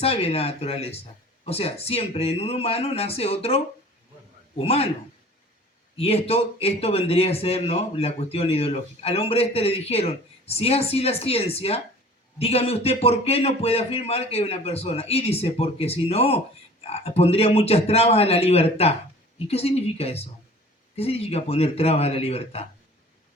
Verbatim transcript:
sabe la naturaleza. O sea, siempre en un humano nace otro humano. Y esto, esto vendría a ser, ¿no?, la cuestión ideológica. Al hombre este le dijeron, si es así la ciencia, dígame usted por qué no puede afirmar que hay una persona. Y dice, porque si no, pondría muchas trabas a la libertad. ¿Y qué significa eso? ¿Qué significa poner trabas a la libertad?